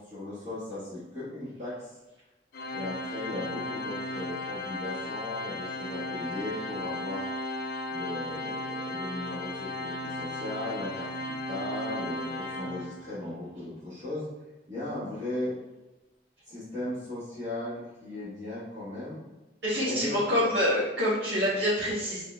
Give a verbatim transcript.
sur le sol, ça c'est qu'une taxe. Et après, il y a beaucoup d'autres obligations, il y a des choses à payer pour avoir le, le numéro de sécurité sociale, la carte vitale, pour s'enregistrer dans beaucoup d'autres choses. Il y a un vrai système social qui est bien quand même. Effectivement, comme, comme tu l'as bien précisé.